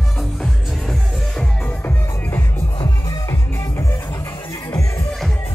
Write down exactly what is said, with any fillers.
(no speech)